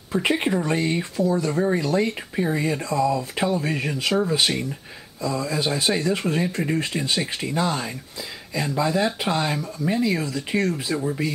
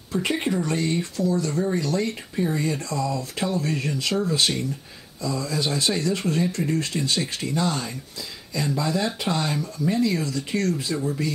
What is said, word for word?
particularly for the very late period of television servicing. Uh, as I say, this was introduced in sixty-nine, and by that time, many of the tubes that were being